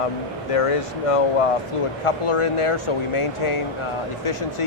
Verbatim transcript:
Um, there is no uh, fluid coupler in there, so we maintain uh, efficiency.